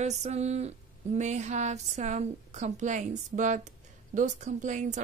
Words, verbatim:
person may have some complaints, but those complaints are